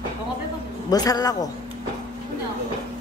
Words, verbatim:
뭐가 빼가지고. 뭐 살라고? 그냥